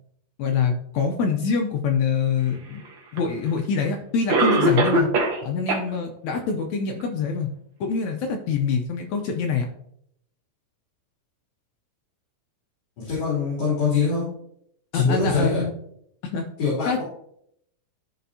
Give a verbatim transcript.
gọi là có phần riêng của phần ờ, hội hội thi đấy ạ. Tuy là không được giải nhưng mà bản thân em ờ, đã từng có kinh nghiệm cấp giấy và cũng như là rất là tỉ mỉ trong những câu chuyện như này ạ. Thế còn còn còn gì nữa không? À, Chỉ à, mỗi dạ, câu giấy thôi. Kiểu bạn